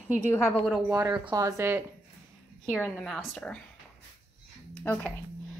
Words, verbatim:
you do have a little water closet here in the master. Okay,